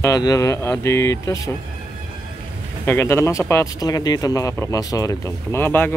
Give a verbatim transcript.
Other Adidas, oh. Maganda namang sapatos talaga dito mga kapro, mga sorry to. Mga bago